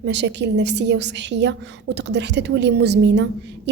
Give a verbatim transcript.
مشاكل نفسية وصحية، وتقدر حتى تولي مزمنة.